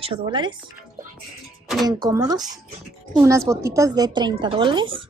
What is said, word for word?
ocho dólares. Bien cómodos. Unas botitas de treinta dólares.